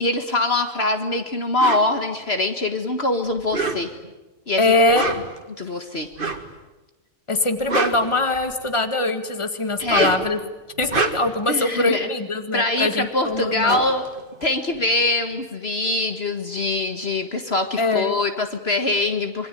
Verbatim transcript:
E eles falam a frase meio que numa ordem diferente, eles nunca usam você. E a gente é... usa muito você. É sempre bom dar uma estudada antes, assim, nas palavras. É. Algumas são proibidas, né? Pra ir pra, pra Portugal, não... tem que ver uns vídeos de, de pessoal que é. foi, passou perrengue, porque